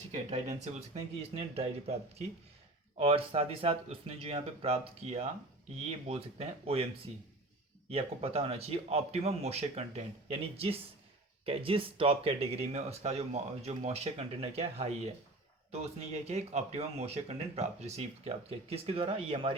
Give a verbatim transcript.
ठीक है, dry done से बोल सकते हैं कि इसने ड्राइली प्राप्त की। और साथ ही साथ उसने जो यहाँ पे प्राप्त किया ये बोल सकते हैं ओ एम सी। ये आपको पता होना चाहिए, ऑप्टिमम मॉइस्चर कंटेंट, यानी जिस जिस टॉप कैटेगरी में उसका जो जो मॉइस्चर कंटेंट है क्या हाई है, तो उसने ये किया एक ऑप्टिमम मॉइस्चर कंटेंट प्राप्त रिसीव प्राप्त किया। किसके द्वारा? ये हमारी